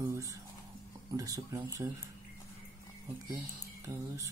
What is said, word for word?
terus udah sebelum save. Oke, terus